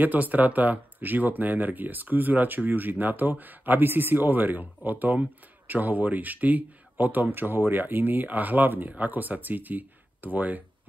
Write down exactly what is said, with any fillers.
Je to strata životnej energie. Skús ju radšej využiť na to, aby si si overil o tom, čo hovoríš ty, o tom, čo hovoria iní a hlavne, ako sa cíti tvoje